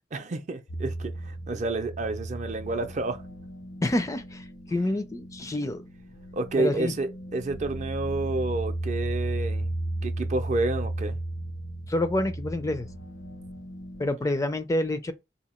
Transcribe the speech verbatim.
Es que, o sea, a veces se me lengua la traba. Community Shield. Ok, Pero sí, ese, ese torneo, ¿qué, qué equipos juegan o qué? solo juegan equipos ingleses. Pero precisamente el hecho